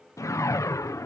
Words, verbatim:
(no speech)